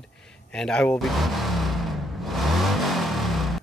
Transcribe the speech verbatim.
and I will be